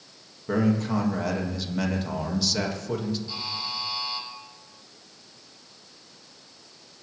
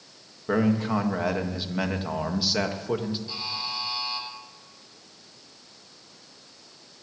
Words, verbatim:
wherein Conrad and his men-at-arms sat foot and